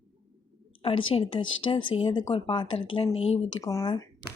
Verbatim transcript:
அடித்து எடுத்து வச்சுட்டு செய்கிறதுக்கு ஒரு பாத்திரத்தில் நெய் ஊற்றிக்கோங்க.